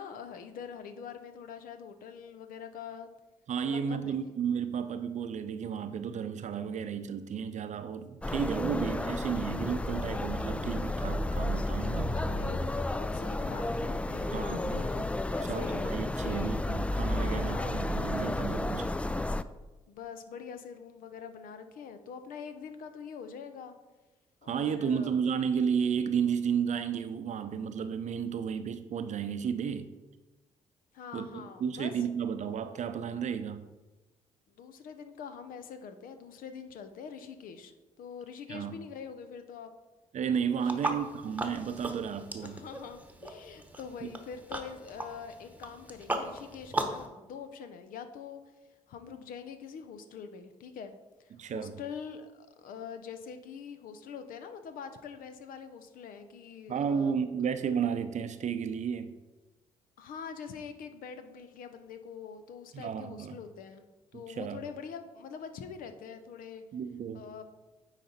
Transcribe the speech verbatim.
हाँ, इधर हरिद्वार में थोड़ा शायद होटल वगैरह का हाँ, ये थोड़ा कम मतलब रेंज। मेरे पापा भी बोल रहे थे कि वहाँ पे तो धर्मशाला वगैरह ही चलती हैं ज़्यादा, और ठीक है वो भी, ऐसे नहीं है कि लोकल टाइप है, मतलब ठीक ही ठाक होता है बढ़िया होता है। और सरकार भी अच्छी है, वो खाना वगैरह ज़्यादा नहीं कुछ। बस बढ़िया से रूम वगैरह बना रखे हैं तो अपना एक दिन का तो ये हो जाएगा। हाँ, ये और तो मतलब जाने के लिए एक दिन, जिस दिन जाएंगे वो वहाँ पे मतलब मेन तो वहीं पे पहुंच जाएंगे सीधे। वो हाँ हाँ दूसरे बस। दिन का बताओ आप, क्या प्लान रहेगा? दूसरे दिन का हम ऐसे करते हैं, दूसरे दिन चलते हैं ऋषिकेश। तो ऋषिकेश भी नहीं हाँ, गए होगे फिर तो आप। अरे नहीं, वहाँ गए नहीं तो मैं बता तो रहा आपको। तो वही फिर तो इस, अ, एक काम करेंगे ऋषिकेश का ना। दो ऑप्शन है, या तो हम रुक जाएंगे किसी हॉस्टल में, ठीक है। अच्छा। हॉस्टल अ, जैसे कि हॉस्टल होते हैं ना, मतलब आजकल वैसे वाले हॉस्टल हैं कि हाँ, वो अ, वैसे बना देते हैं स्टे के लिए। हाँ जैसे एक एक बेड मिल गया बंदे को, तो उस हाँ टाइप के हाँ। हॉस्टल होते हैं। तो अच्छा। वो थोड़े बढ़िया, मतलब अच्छे भी रहते हैं थोड़े। बिल्कुल।